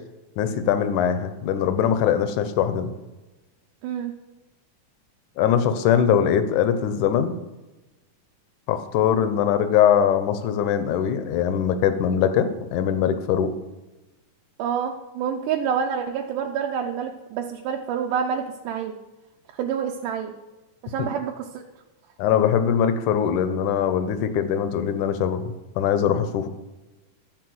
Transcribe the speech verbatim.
ناس يتعامل معاها، لان ربنا ما خلقناش نعيش لوحدنا. امم. انا شخصيا لو لقيت آلة الزمن هختار ان انا ارجع مصر زمان قوي، ايام ما كانت مملكة، ايام الملك فاروق. اه ممكن، لو انا رجعت برضه ارجع للملك، بس مش ملك فاروق بقى، ملك اسماعيل، الخديوي اسماعيل، عشان بحب قصته. انا بحب الملك فاروق لان انا والدتي كانت دايما تقول لي ان انا شبهه، فانا عايز اروح اشوفه.